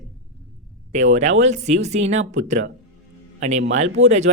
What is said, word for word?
તેઓ રાવલ શિવસિંહના પુત્ર અને માલપુર રજવાડા